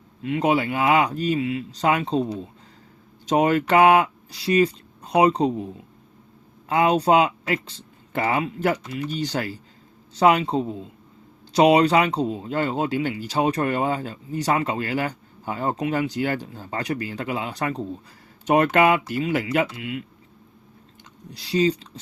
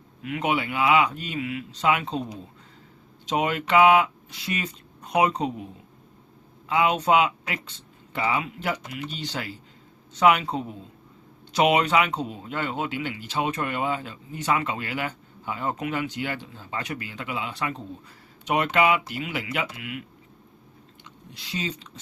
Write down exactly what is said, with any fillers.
五個零啊 ，E 五刪括弧，再加 Shift 開括弧 Alpha X 減一五 E 四刪括弧，再刪括弧，因為嗰個點零二抽出去嘅話，又呢三嚿嘢咧嚇，一個公因子咧擺出邊就得噶啦，刪括弧，再加點零一五 Shift